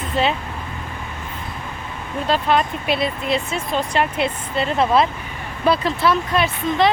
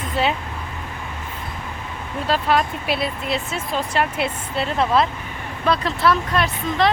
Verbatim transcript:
size. Burada Fatih Belediyesi sosyal tesisleri de var. Bakın tam karşısında